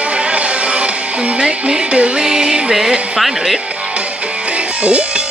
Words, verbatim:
Make me believe it. Finally. Oh.